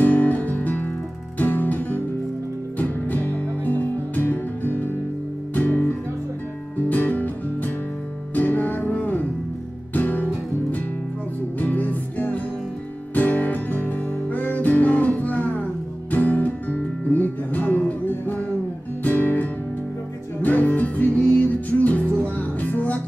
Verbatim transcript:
See the truth, so I, so I